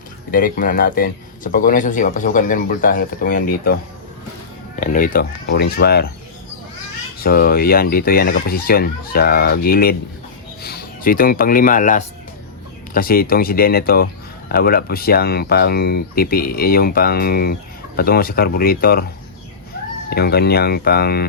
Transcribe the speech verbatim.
I-direct muna natin. Sa so, pag unang susi, mapasukan din ng voltahe. Patong yan dito. Yan dito, orange wire. So yan, dito yan nakaposisyon sa gilid. So itong panglima, last. Kasi itong si Den ito, uh, wala po siyang pang T P, yung pang patungo sa carburetor. Yung kanyang pang